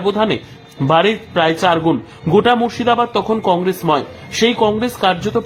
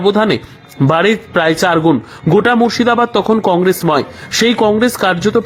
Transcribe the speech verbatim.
ব্যবধানে বাড়ির প্রায় চার গুণ। গোটা মুর্শিদাবাদ তখন কংগ্রেসময়। সেই কংগ্রেস কার্যত